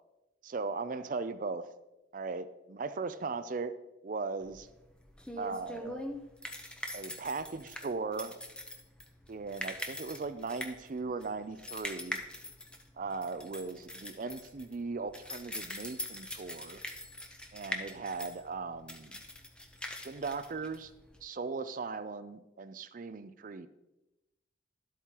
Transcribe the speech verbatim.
So I'm going to tell you both. All right. My first concert was Keys uh, jingling. A package tour in, I think it was like ninety-two or ninety-three. Uh, was the M T V Alternative Nation tour, and it had um, Spin Doctors, Soul Asylum, and Screaming Trees.